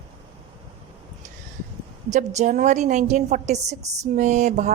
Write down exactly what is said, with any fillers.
जब जनवरी nineteen forty six में